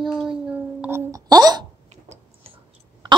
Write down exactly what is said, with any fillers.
어? 아,